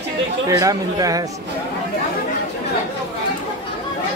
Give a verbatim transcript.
पेड़ा मिल रहा है।